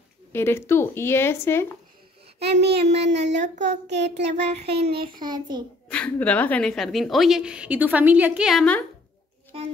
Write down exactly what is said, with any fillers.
Eres tú. ¿Y ese? Es mi hermano loco que trabaja en el jardín. Trabaja en el jardín. Oye, ¿y tu familia qué ama?